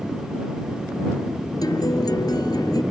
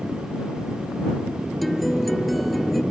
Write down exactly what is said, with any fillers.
(no speech)